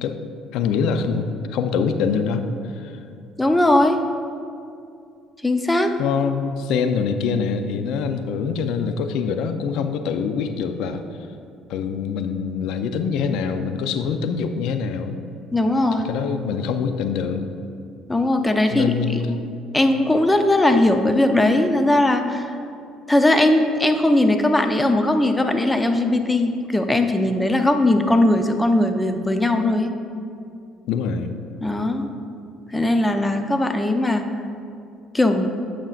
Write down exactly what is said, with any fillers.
Cái anh nghĩ là không, không tự quyết định được đâu. Đúng rồi, chính xác. Nó gen rồi này kia nè thì nó ảnh hưởng, cho nên là có khi người đó cũng không có tự quyết được là ừ, mình là giới tính như thế nào, mình có xu hướng tính dục như thế nào. Đúng rồi. Cái đó mình không quyết định được. Đúng rồi, cái đấy thì nên... em cũng rất rất là hiểu cái việc đấy. Thật ra là Thật ra em em không nhìn thấy các bạn ấy ở một góc nhìn các bạn ấy là lờ giê bê tê. Kiểu em chỉ nhìn đấy là góc nhìn con người giữa con người với, với nhau thôi ấy. Đúng rồi. Đó. Thế nên là là các bạn ấy mà kiểu